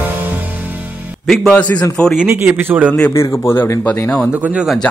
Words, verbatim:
big Boss season four இன்னைக்கு episode வந்து எப்படி இருக்க போகுது அப்படின்னு பாத்தீங்கன்னா வந்து கொஞ்சம்